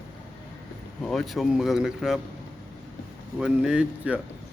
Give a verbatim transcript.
หอชมเมืองนะครับวันนี้จะ